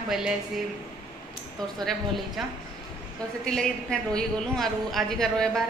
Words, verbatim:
पहले ऐसे तोर सरे भल तो से रोई गलु और आज का रोबार